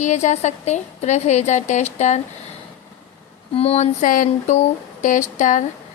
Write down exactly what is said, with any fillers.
किए जा सकते हैं। Refrigerator tester, Monsanto tester,